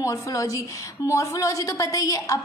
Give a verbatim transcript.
morphology morphology तो पता ही है